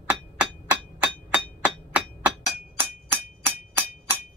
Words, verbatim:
(no speech)